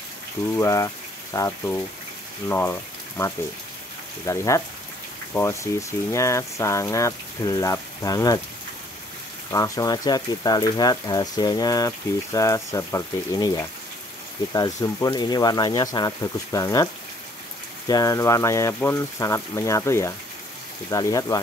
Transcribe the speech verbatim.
dua, satu, nol, mati. Kita lihat posisinya sangat gelap banget. Langsung aja kita lihat hasilnya bisa seperti ini ya. Kita zoom pun ini warnanya sangat bagus banget, dan warnanya pun sangat menyatu ya. Kita lihat warna